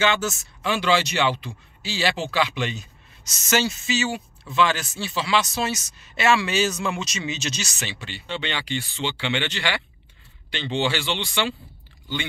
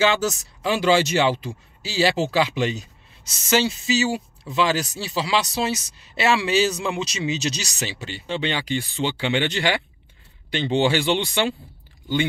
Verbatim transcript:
pegadas, Android Auto e Apple CarPlay. Sem fio, várias informações, é a mesma multimídia de sempre. Também aqui sua câmera de ré, tem boa resolução,